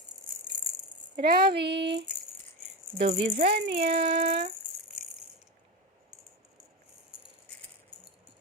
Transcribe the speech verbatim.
Ravi. Do widzenia.